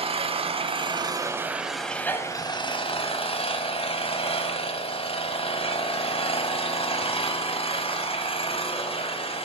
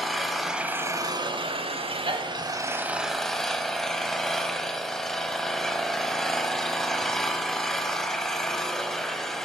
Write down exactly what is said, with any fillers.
(no speech)